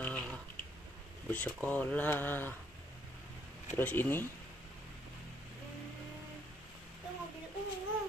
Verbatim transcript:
bus sekolah. Terus ini